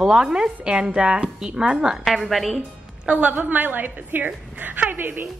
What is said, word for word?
Vlogmas and uh, eat my lunch. Everybody, the love of my life is here. Hi, baby.